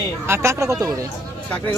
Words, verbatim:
আর কাঁকড়া কত করে? কাঁকড়া